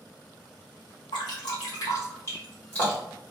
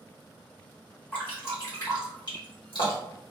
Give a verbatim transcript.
(no speech)